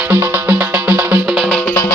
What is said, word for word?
(no speech)